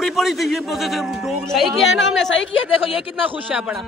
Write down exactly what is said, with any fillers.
पड़ी थी ये सही किया है ना हमने, सही किया। देखो ये कितना खुश है बड़ा।